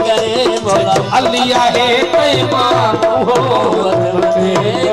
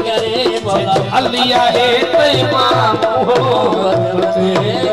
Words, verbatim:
करे मौला अलिया है तैमाम मोहब्बत